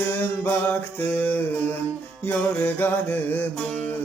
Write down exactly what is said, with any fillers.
Baktın yorganımı